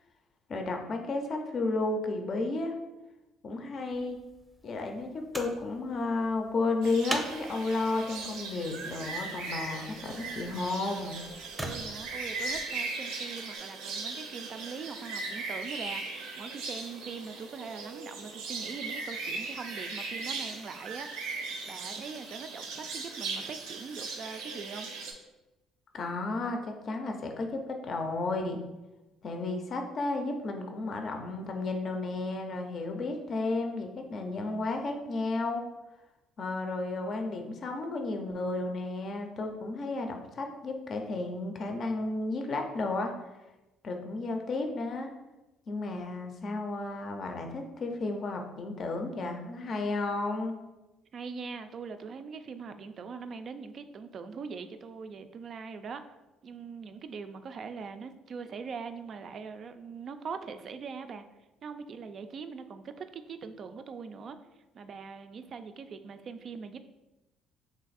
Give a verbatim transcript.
Rồi đọc mấy cái sách phiêu lưu kỳ bí á, cũng hay. Với lại nó giúp tôi cũng uh, quên đi hết cái âu lo trong công việc rồi còn bà nó sợ nó chị hôn. Ôi tôi thích xem phim hoặc là mấy cái phim tâm lý hoặc khoa học viễn tưởng với bà. Mỗi khi xem phim mà tôi có thể là lắng động mà tôi suy nghĩ về mấy cái câu chuyện, cái thông điệp mà phim nó mang lại á. Bà thấy là sở thích đọc sách có giúp mình mà phát triển được cái gì không? Có, chắc chắn là sẽ có giúp ích rồi. Tại vì sách á, giúp mình cũng mở rộng tầm nhìn đâu nè, rồi hiểu biết thêm về các nền văn hóa khác nhau, à, rồi quan điểm sống của nhiều người đâu nè. Tôi cũng thấy đọc sách giúp cải thiện khả năng viết lách đồ á, rồi cũng giao tiếp nữa. Nhưng mà sao bà lại thích cái phim khoa học viễn tưởng vậy? Nó hay không? Hay nha, tôi là tôi thấy mấy cái phim khoa học viễn tưởng là nó mang đến những cái tưởng tượng thú vị cho tôi về tương lai rồi đó. Nhưng những cái điều mà có thể là nó chưa xảy ra nhưng mà lại là nó có thể xảy ra bà. Nó không chỉ là giải trí mà nó còn kích thích cái trí tưởng tượng của tôi nữa. Mà bà nghĩ sao về cái việc mà xem phim mà giúp